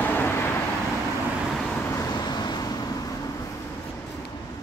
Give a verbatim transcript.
(no speech)